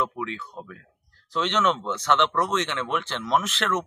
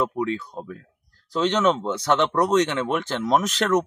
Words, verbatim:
পুরোপুরি হবে। তো ওই জন্য সাদা প্রভু এখানে বলছেন মানুষের